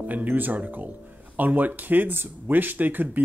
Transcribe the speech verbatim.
a news article on what kids wish they could be